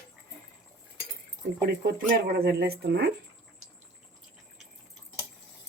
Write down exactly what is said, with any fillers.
ఇప్పుడు కొత్తిమీర కూడా జల్లేస్తున్నా.